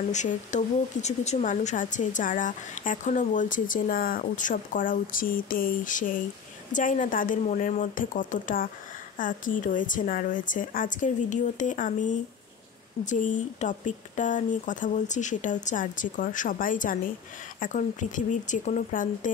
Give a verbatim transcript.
মানুষের। তবুও কিছু কিছু মানুষ আছে যারা এখনও বলছে যে না উৎসব করা উচিত, এই সেই। জানি না তাদের মনের মধ্যে কতটা কি রয়েছে না রয়েছে। আজকের ভিডিওতে আমি যেই টপিকটা নিয়ে কথা বলছি সেটা হচ্ছে আর জি কর। সবাই জানে এখন পৃথিবীর যে কোনো প্রান্তে